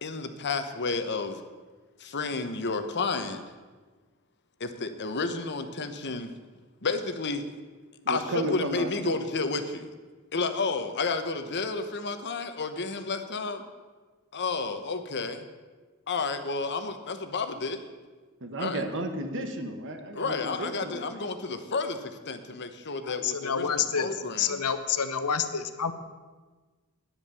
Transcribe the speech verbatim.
in the pathway of freeing your client, if the original intention, basically, I shook would have made me go to jail with you. You're like, oh, I gotta go to jail to free my client or get him less time? Oh, okay. All right, well, I'm a, that's what Baba did. Because I got right. unconditional, right? I got right, unconditional. I got to, I'm going to the furthest extent to make sure that with so the now watch this. So now, so now watch this. I'm,